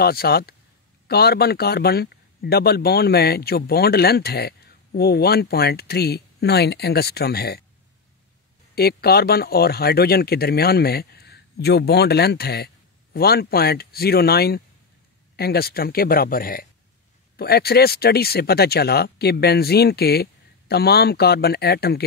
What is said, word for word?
साथ साथ carbon carbon double bond में जो बॉन्ड लेंथ है वो one point three nine angstrom है। एक कार्बन और हाइड्रोजन के दरमियान में जो बॉन्ड लेंथ है one point zero nine angstrom के बराबर है। तो एक्सरे स्टडी से पता चला कि बेंजीन के तमाम कार्बन एटम के